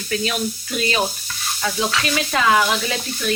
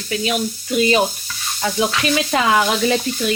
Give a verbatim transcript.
פניון טריות. אז לוקחים את הרגלי פטריות,